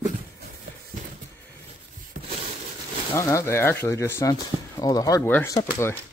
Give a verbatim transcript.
Oh no, they actually just sent all the hardware separately.